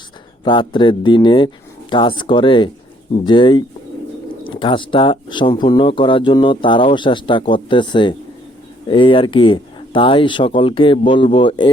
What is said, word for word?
রাত্রে দিনে কাজ করে, যেই কাজটা সম্পূর্ণ করার জন্য তারাও চেষ্টা করতেছে, এই আর কি। তাই সকলকে বলবো